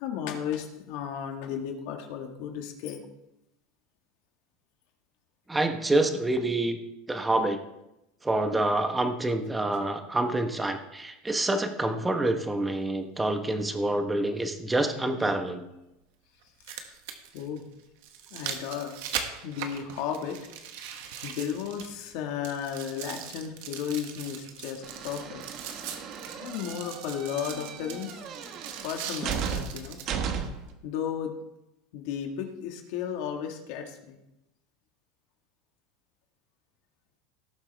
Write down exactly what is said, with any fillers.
I'm always on the lookout for a good escape. I just reread The Hobbit for the umpteenth, uh, umpteenth time. It's such a comfort read for me. Tolkien's world building is just unparalleled. Oh, I adore The Hobbit. Bilbo's uh, relation heroism is just perfect. I'm more of a Lord of the Rings person myself, you know. Though the big scale always gets me.